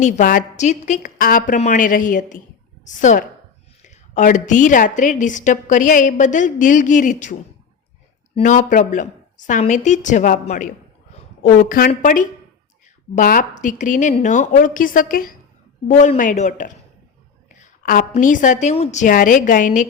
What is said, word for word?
ની વાતચીત કંઈક આ પ્રમાણે રહી હતી. સર, અડધી રાત્રે ડિસ્ટર્બ કર્યા એ બદલ દિલગીરી છું. નો પ્રોબ્લેમ, સામેથી જવાબ મળ્યો. ઓળખાણ પડી? બાપ દીકરીને ન ઓળખી શકે? બોલ માય ડોટર. આપની સાથે હું જ્યારે ગાયનેક